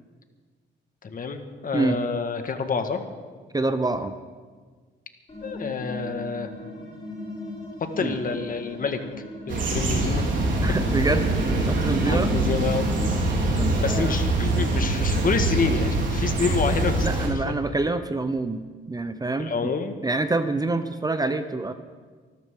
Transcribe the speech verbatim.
تمام. امم آه كده أربعة صح؟ كده أربعة اه. آه حط ال- ال- الملك بنزيما. بجد تحط حط بنزيما؟ بنزيما. بس مش مش مش في كل السنين يعني، في سنين معينة بس. لا انا ب... انا بكلمك في العموم يعني، في فاهم؟ العموم. يعني انت بنزيما بتتفرج عليه بتبقى